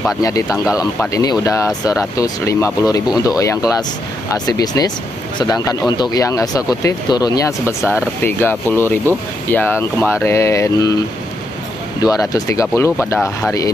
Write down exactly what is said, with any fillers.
Tepatnya di tanggal empat ini udah seratus lima puluh ribu untuk yang kelas A C bisnis. Sedangkan untuk yang eksekutif turunnya sebesar tiga puluh ribu, yang kemarin dua ratus tiga puluh pada hari ini